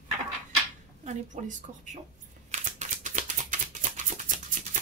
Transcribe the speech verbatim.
Allez, pour les scorpions.